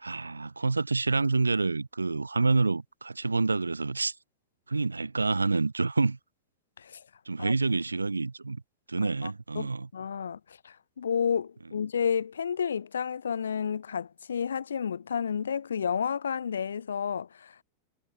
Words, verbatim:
아, 콘서트 실황 중계를 그 화면으로 같이 본다 그래서 흥이 날까 하는 좀, 좀 아, 회의적인 시각이 좀 아, 드네. 어, 그렇구나. 뭐, 음, 이제 팬들 입장에서는 같이 하진 못하는데 그 영화관 내에서